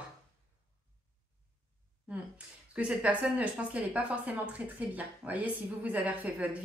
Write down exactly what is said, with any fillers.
Hmm. Parce que cette personne, je pense qu'elle n'est pas forcément très très bien. Vous voyez, si vous, vous avez refait votre vie,